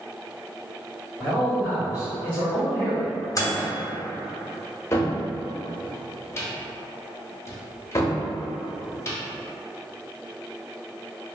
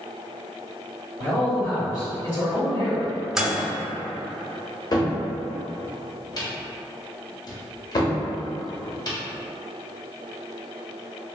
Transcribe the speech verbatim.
By all the powers, it's our own hero.